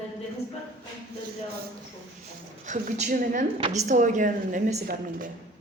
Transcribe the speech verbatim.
Deniz var. Gıçığının distologen emesi var mende.